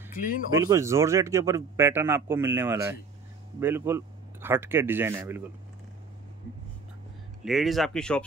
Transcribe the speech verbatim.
Clean, बिल्कुल georgette के ऊपर पैटर्न आपको मिलने वाला है, बिल्कुल हट के डिजाइन है, बिल्कुल। लेडीज आपकी शॉप